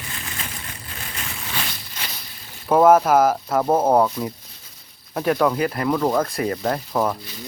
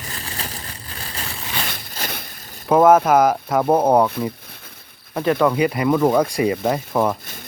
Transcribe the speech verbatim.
เพราะว่าถ้าถ้าบ่ออกนี่มันจะต้องเฮ็ดให้มดลูกอักเสบได้พอ